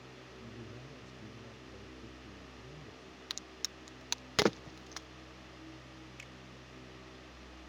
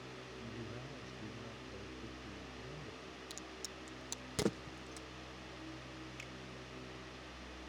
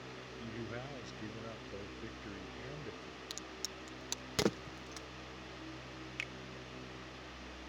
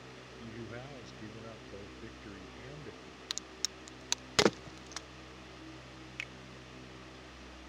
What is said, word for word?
Duval has given up both victory and defeat.